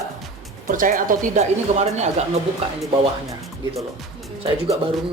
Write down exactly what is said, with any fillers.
Percaya atau tidak, ini kemarin ini agak ngebuka ini bawahnya gitu loh. Hmm. Saya juga baru